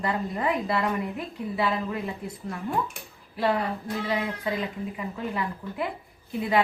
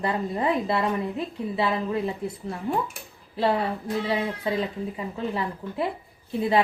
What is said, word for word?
దారం కదా, ఈ దారం అనేది కింది దారాన్ని కూడా ఇలా తీసుకున్నాము. ఇలా నీడలని ఒకసారి ఇలా కిందికి అనుకొని ఇలా అనుకుంటే కింది దారం